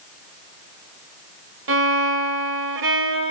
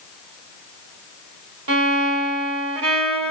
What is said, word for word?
(no speech)